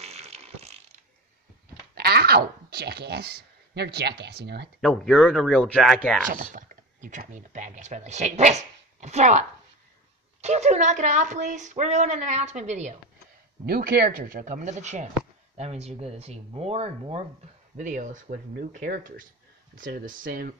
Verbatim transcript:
Ow, jackass. You're a jackass, you know it? No, you're the real jackass. Shut the fuck up. You tried me in a bad guy, spread like shit and piss and throw up. Can you two knock it off, please? We're doing an announcement video. New characters are coming to the channel. That means you're going to see more and more videos with new characters instead of the same